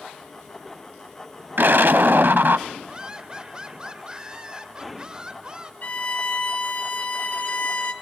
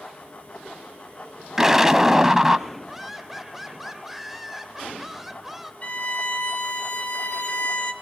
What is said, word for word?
(no speech)